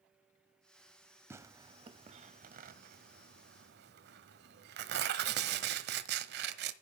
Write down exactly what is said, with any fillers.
(no speech)